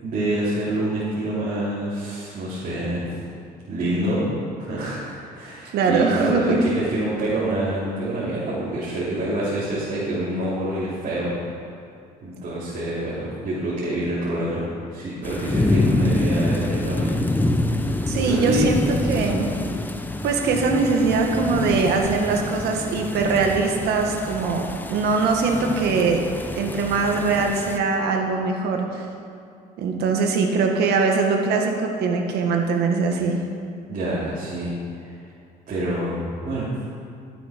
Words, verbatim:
de hacer un estilo más, no sé, lindo. Y Claro. claro, es que, es que no pega una, no pega una mierda, porque Shrek, la gracia es esa, que es un ogro y es feo. Entonces, bueno, yo creo que ahí viene el problema. Sí, pero si se tiene una idea determinada. Sí, yo siento que, pues que esa necesidad como de hacer las cosas hiperrealistas, como no, no siento que entre más real sea algo mejor. Entonces sí, creo que a veces lo clásico tiene que mantenerse así. Ya, sí, pero bueno.